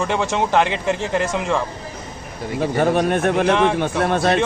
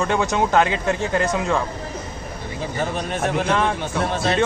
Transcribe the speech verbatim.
छोटे बच्चों को टारगेट करके करे, समझो आप घर बनने से पहले कुछ मसले मसाइल